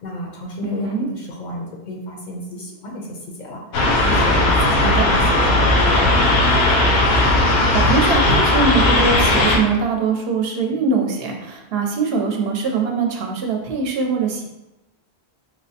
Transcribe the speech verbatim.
那尝试没有压力的时候啊，你就可以发现自己喜欢的一些细节了，同时也能激发动机。我很想问一下你这个鞋子呢，大多数是运动鞋，那新手有什么适合慢慢尝试的配饰或者鞋